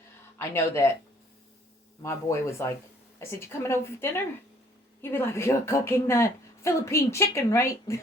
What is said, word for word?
I know that my boy was like, I said, you coming over for dinner? He'd be like, you're cooking that Philippine chicken, right?